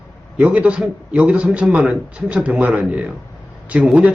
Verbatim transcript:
여기도 삼, 여기도 삼천만 원, 삼천백만 원이에요. 지금 오 년